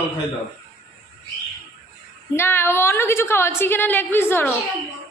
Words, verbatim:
খাই দাও না অন্য কিছু খাওয়া চিকেন আর লেগ পিস ধরো